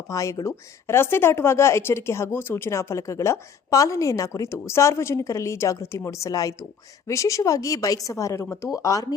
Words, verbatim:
ಅಪಾಯಗಳು, ರಸ್ತೆ ದಾಟುವಾಗ ಎಚ್ಚರಿಕೆ ಹಾಗೂ ಸೂಚನಾ ಫಲಕಗಳ ಪಾಲನೆಯನ್ನ ಕುರಿತು ಸಾರ್ವಜನಿಕರಲ್ಲಿ ಜಾಗೃತಿ ಮೂಡಿಸಲಾಯಿತು. ವಿಶೇಷವಾಗಿ ಬೈಕ್ ಸವಾರರು ಮತ್ತು ಆರ್ಮಿ